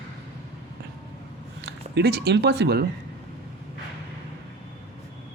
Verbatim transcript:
It is impossible